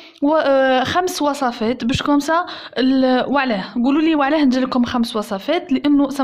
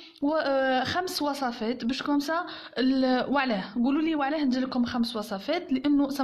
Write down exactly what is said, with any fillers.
وخمس وصفات باش كومسا. وعلاه قولوا لي وعلاه ندير لكم خمس وصفات؟ لانه